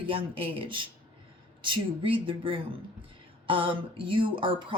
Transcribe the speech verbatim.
young age to read the room. Um, you are probably